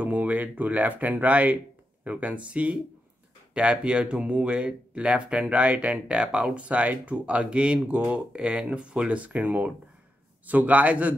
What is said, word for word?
to move it to left and right. You can see, tap here to move it left and right, and tap outside to again go in full screen mode. So guys,